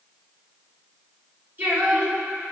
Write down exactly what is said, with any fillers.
You're good.